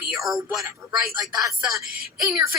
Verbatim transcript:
or whatever, right? Like that's uh, in your face.